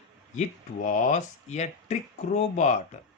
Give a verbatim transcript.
It was a trick robot.